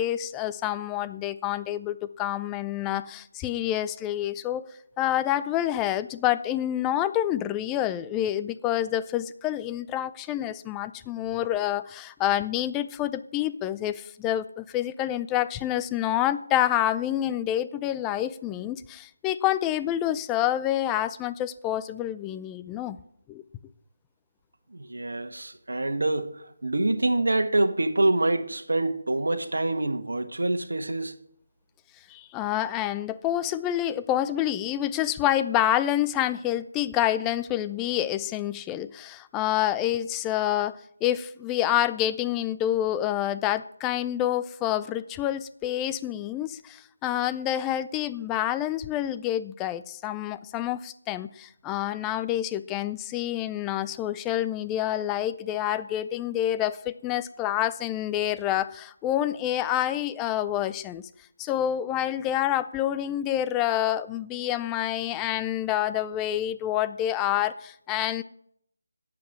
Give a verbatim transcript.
case uh, somewhat they can't able to come and uh, seriously. So uh, that will help, but in not in real way, because the physical interaction is much more uh, uh, needed for the people. If the physical interaction is not uh, having in day to day life means we can't able to survey as much as possible we need, no. Yes, and uh, do you think that uh, people might spend too much time in virtual spaces? Uh, and possibly possibly which is why balance and healthy guidelines will be essential. Uh, it's uh, If we are getting into uh, that kind of uh, ritual space means uh, the healthy balance will get guides, some some of them. Uh, nowadays you can see in uh, social media like they are getting their uh, fitness class in their uh, own A I uh, versions. So while they are uploading their uh, B M I and uh, the weight what they are, and